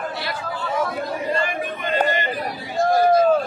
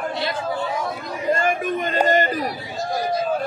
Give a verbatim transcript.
ఏడు